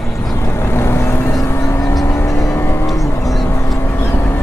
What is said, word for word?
(no speech)